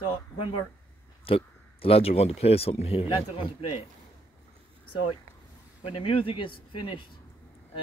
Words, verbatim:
So when we're the, the lads are going to play something here. The lads are going to play. So when the music is finished,